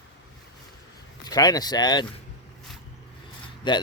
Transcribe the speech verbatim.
It's kind of sad.